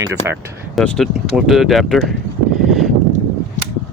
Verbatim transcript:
Effect. Tested with the adapter.